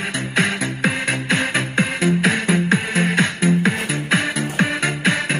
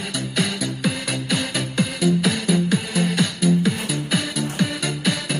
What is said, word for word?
(no speech)